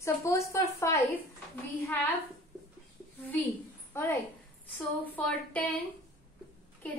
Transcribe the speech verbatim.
Suppose for five we have V. Alright. So for ten,